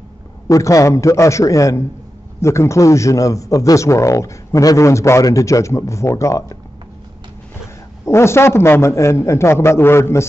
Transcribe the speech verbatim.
would come to usher in the conclusion of, of this world when everyone's brought into judgment before God. We'll stop a moment and, and talk about the word Messiah.